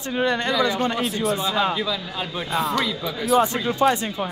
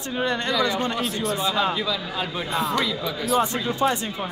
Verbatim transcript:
and everybody's yeah, yeah, gonna eat you as well. I have given Albert ah. three burgers. You are free. Sacrificing for him.